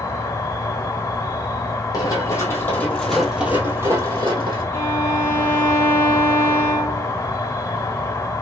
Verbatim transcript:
(no speech)